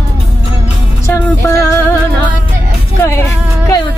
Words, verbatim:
Chẳng pernah kayak kayak